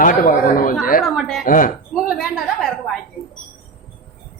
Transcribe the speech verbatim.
ஆட்டு பால் கொண்டு வந்து உங்களுக்கு வேண்டாம்னா வேற வாங்கிக்கோங்க.